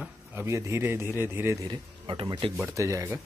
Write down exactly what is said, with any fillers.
अब ये धीरे धीरे धीरे धीरे ऑटोमेटिक बढ़ते जाएगा।